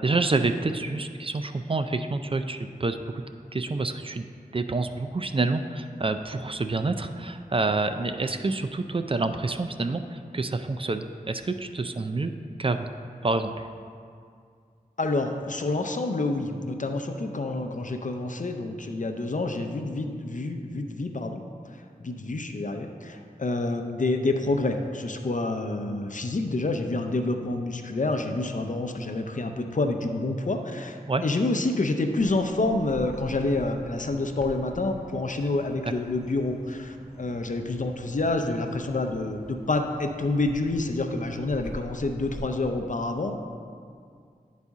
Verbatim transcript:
Déjà, j'avais peut-être juste une question. Je comprends effectivement, tu vois, que tu te poses beaucoup de questions parce que tu dépenses beaucoup finalement, heu, pour ce bien-être. Heu, mais est-ce que surtout toi, tu as l'impression finalement que ça fonctionne? Est-ce que tu te sens mieux qu'avant, par exemple? Alors, sur l'ensemble, oui, notamment surtout quand quand j'ai commencé, donc il y a deux ans, j'ai vu de vite vu vu de vie, pardon, vite vu, je vais y arriver, hem, des des progrès, que ce soit, heu, physique déjà, j'ai vu un développement musculaire, j'ai vu sur la balance que j'avais pris un peu de poids, mais du bon poids Ouais, et j'ai vu aussi que j'étais plus en forme, heu, quand j'allais, heu, à la salle de sport le matin pour enchaîner au avec le le d'accord. bureau. Heu, j'avais plus d'enthousiasme, j'avais l'impression, voilà, de de pas être tombé du lit, c'est-à-dire que ma journée, elle avait commencé deux trois heures auparavant